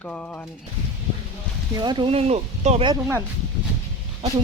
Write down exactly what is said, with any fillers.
ก่อนเดี๋ยวเอาถุงหนึ่งลูกโตไปเอาถุงนั่น